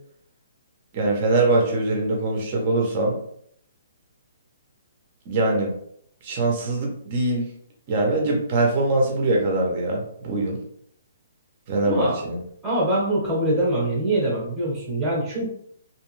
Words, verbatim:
Yani Fenerbahçe üzerinde konuşacak olursam yani şanssızlık değil. Yani bence performansı buraya kadardı ya bu yıl Ama Fenerbahçe'nin. ama ben bunu kabul edemem ya. Niye edemem biliyor musun? Yani çünkü